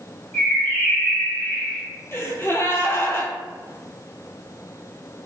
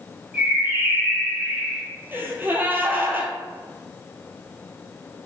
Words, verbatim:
(no speech)